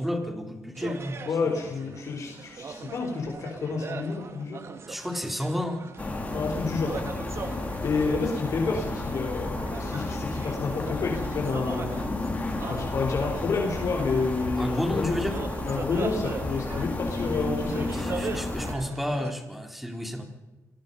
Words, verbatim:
Enveloppe, t'as beaucoup de budget. Hein. Ouais, je, je, je, je, je sais pas, un truc genre quatre-vingts millions. Je crois que c'est cent vingt. Un truc du genre. Et là, ce qui me fait peur, c'est qu'il fasse n'importe quoi et qu'il prenne un. Enfin, je pourrais dire un problème, tu vois, mais. Un gros nom, tu veux dire? Un gros nom, ça peut vite partir. Je pense pas, je sais pas, si Luis Enrique.